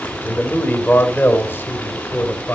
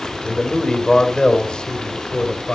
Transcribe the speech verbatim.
the Looney Barbell suit for the